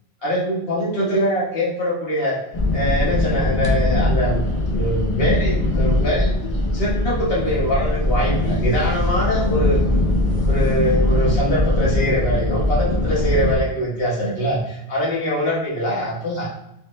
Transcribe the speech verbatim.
அதேபோல பதற்றத்துல ஏற்படக்கூடிய அ என்ன சொன்ன அந்த அந்த அ வேலை அ வேலை சிறப்பு தன்மை வர்றதுக்கு வாய்ப்பில்ல. நிதானமான ஒரு ஒரு ஒரு சந்தர்ப்பத்துல செய்ற வேலைக்கும், பதட்டத்துல செய்ற வேலைக்கும் வித்தியாசம் இருக்குல்ல. அத நீங்க உணர்ந்தீங்களா? அப்ப